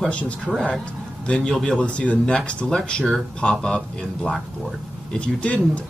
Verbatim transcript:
questions correct, then you'll be able to see the next lecture pop up in Blackboard. If you didn't,